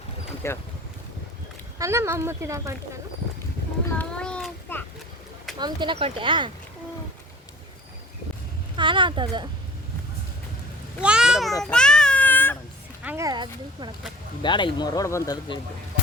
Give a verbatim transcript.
ಅಲ್ಲ ಮಮ್ಮ ತಿನ್ನಕೊಟ್ಟೆ ನಾನು ಮಮ್ಮ ತಿನ್ನಕೊಟ್ಟೆ ಆನ ಆತದ ಹಂಗ ಅದು ಮಾಡಕ್ಕೆ ಬೇಡ ಈಗ ರೋಡ್ ಬಂತು ಅದಕ್ಕೆ